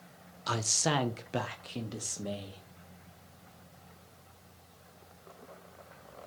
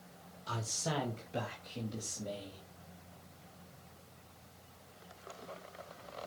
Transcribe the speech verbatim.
I sank back in dismay.